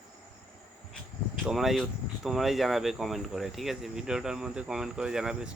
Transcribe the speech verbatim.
তোমরাই তোমরাই জানাবে কমেন্ট করে, ঠিক আছে? ভিডিওটার মধ্যে কমেন্ট করে জানাবে